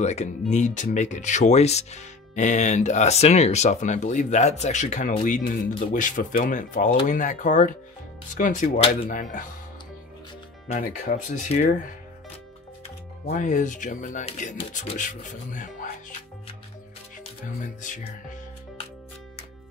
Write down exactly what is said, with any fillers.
like a need to make a choice and uh, center yourself. And I believe that's actually kind of leading into the wish fulfillment following that card. Let's go and see why the nine, nine of Cups is here. Why is Gemini getting its wish fulfillment? Why is wish fulfillment this year?